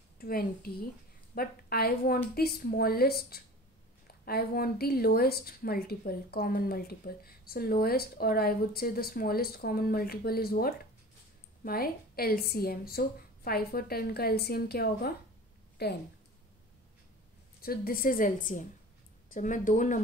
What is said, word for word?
twenty, but I want the smallest, I want the lowest multiple, common multiple. So lowest, or I would say the smallest common multiple is what? My L C M. So five और ten का L C M क्या होगा? ten. So this is L C M. जब मैं दो